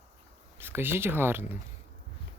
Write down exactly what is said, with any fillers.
Скажіть гарно.